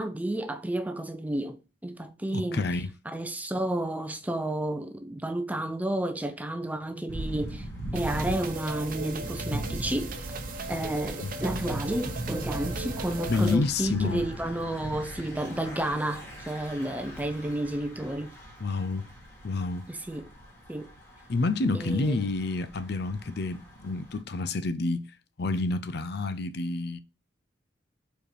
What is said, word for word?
di aprire qualcosa di mio. Ok. Infatti adesso sto valutando e cercando anche di creare una linea di cosmetici eh, naturali, organici, con prodotti che Bellissimo. derivano sì, da- dal Ghana, cioè il, il paese dei miei genitori. Wow, wow. Sì, sì. Immagino che E lì abbiano anche de- un- tutta una serie di oli naturali, di...